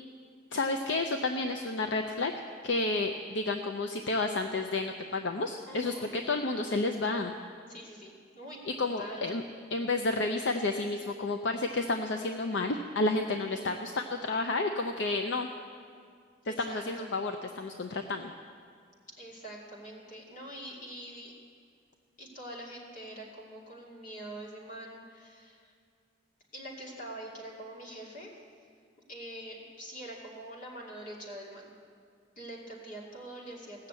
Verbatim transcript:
¿Sabes qué? Eso también es una red flag, que digan como si te vas antes de no te pagamos. Eso es porque todo el mundo se les va. Sí, sí, sí. Uy, Y como total. en, en vez de revisarse a sí mismo, como parece que estamos haciendo mal, a la gente no le está gustando trabajar y como que no, te estamos haciendo un Exacto. favor, te estamos contratando. Exactamente. No, y, y, y toda la gente era como con un miedo de ese man. Y la que estaba ahí, que era como mi jefe, eh, sí era como la mano derecha del man. Le entendía todo, le hacía todo.